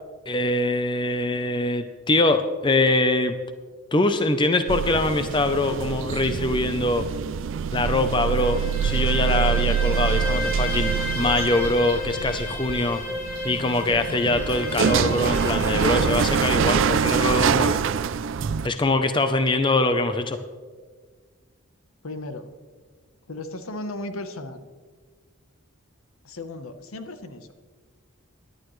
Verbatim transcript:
Eh, tío, eh, ¿tú entiendes por qué la mami está, bro, como redistribuyendo la ropa, bro? Si yo ya la había colgado y estamos en fucking mayo, bro, que es casi junio y como que hace ya todo el calor, bro, en plan de, bro, se va a secar igual, bro. Es como que está ofendiendo lo que hemos hecho. Primero, te lo estás tomando muy personal. Segundo, siempre hacen eso.